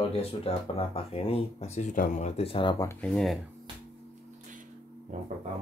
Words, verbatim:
Kalau dia sudah pernah pakai ini pasti sudah mengerti cara pakainya ya. Yang pertama